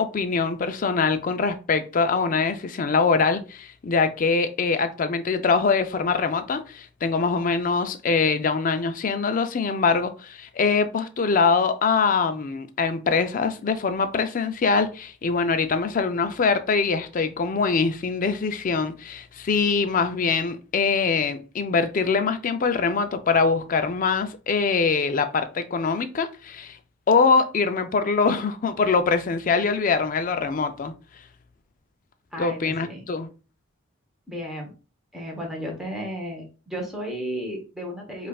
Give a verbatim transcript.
opinión personal con respecto a una decisión laboral, ya que eh, actualmente yo trabajo de forma remota, tengo más o menos eh, ya un año haciéndolo. Sin embargo, he postulado a, mm, a empresas de forma presencial y bueno, ahorita me salió una oferta y estoy como en esa indecisión, si más bien eh, invertirle más tiempo al remoto para buscar más eh, la parte económica o irme por lo, por lo presencial y olvidarme de lo remoto. ¿Qué Ay, opinas sí. tú? Bien. Eh, bueno, yo te, yo soy de una, te digo